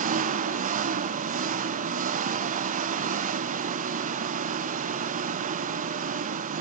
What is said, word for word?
(no speech)